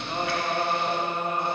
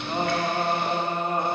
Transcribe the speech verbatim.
(no speech)